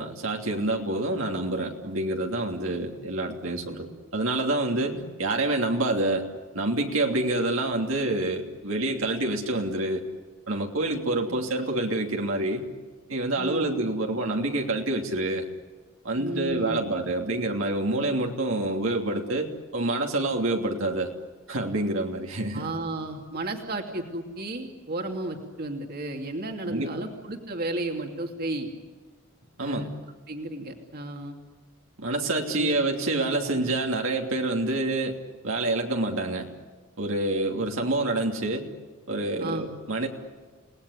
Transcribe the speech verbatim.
சாட்சி இருந்தா போதும், நான் நம்புறேன் அப்படிங்கிறது தான் வந்து எல்லா இடத்துலயும் சொல்றது. அதனால தான் வந்து யாரையுமே நம்பாத, நம்பிக்கை அப்படிங்கிறதெல்லாம் வந்து வெளிய கழட்டி வச்சுட்டு வந்துரு. இப்ப நம்ம கோயிலுக்கு போறப்போ செருப்ப கழட்டி வைக்கிற மாரி, நீ வந்து அலுவலகத்துக்கு போறப்போ நம்பிக்கைய கழட்டி வச்சுரு. வந்துட்டு வேல பாரு அப்படிங்கிற மாரி, உன் மூளைய மட்டும் உபயோகப்படுத்து. உன் மனசெல்லாம் உபயோகப்படுத்தாத அப்படிங்கிற மாரி. ஆ மனசாட்சிய தூக்கி ஓரமா வச்சுட்டு வந்துரு. என்ன கண்டிப்பா. நடந்தாலும் குடுத்த வேலைய மட்டும் செய். ஆமாங்க. அப்படிங்கிறீங்க. ஆ. மனசாட்சிய வச்சு வேலை செஞ்சா நெறைய பேர் வந்து வேலை இழக்க மாட்டாங்க. ஒரு ஒரு சம்பவம் நடந்துச்சு. ஒரு ஆ. மனி